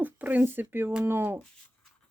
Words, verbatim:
в принципі, воно